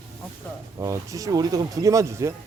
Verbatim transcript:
없어. 어, 칠십오 리터 그럼 두 개만 주세요.